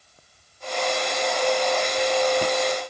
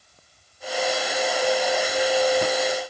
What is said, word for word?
(no speech)